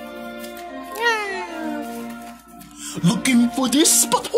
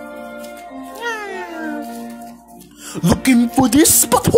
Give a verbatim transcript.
Looking for this spot.